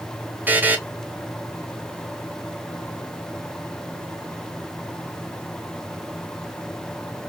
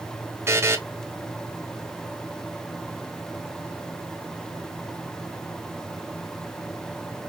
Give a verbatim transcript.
(no speech)